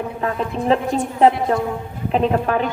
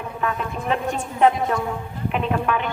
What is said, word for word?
Pakai cinglet cingkat jong kani kepari